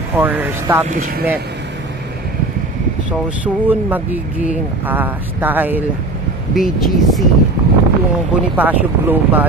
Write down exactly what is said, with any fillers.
or establishment. So soon magiging uh, style B G C yung Bonifacio Global